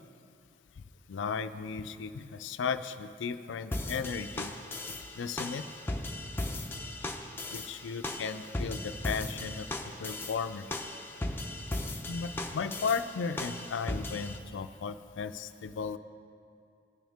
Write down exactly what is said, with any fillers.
Live music has such a different energy, doesn't it? Which you can feel the passion of the performers. My my partner and I went to a folk festival